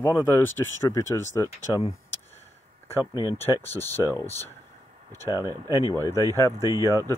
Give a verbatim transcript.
One of those distributors that um, a company in Texas sells, Italian. Anyway, they have the uh, little